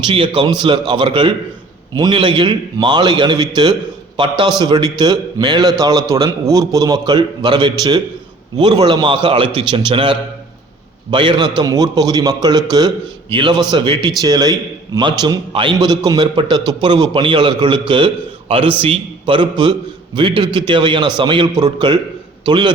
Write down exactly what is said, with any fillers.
ஒன்றிய கவுன்சிலர் அவர்கள் முன்னிலையில் மாலை அணிவித்து பட்டாசு வெடித்து மேள தாளத்துடன் ஊர் பொதுமக்கள் வரவேற்று ஊர்வலமாக அழைத்துச் சென்றனர். பயர்நத்தம் ஊர் பகுதி மக்களுக்கு இலவச வேட்டி சேலை மற்றும் ஐம்பதுக்கும் மேற்பட்ட துப்புரவு பணியாளர்களுக்கு அரிசி, பருப்பு, வீட்டிற்கு தேவையான சமையல் பொருட்கள், தொழில்